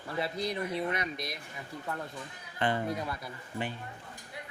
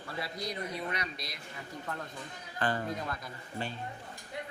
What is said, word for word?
บางทีพี่นูหิวน้ำเดะกินก้อนโลสูงมีจังหวะกันไม่